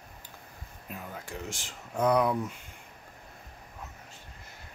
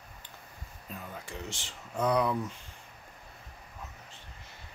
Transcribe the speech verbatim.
you know how that goes. Um,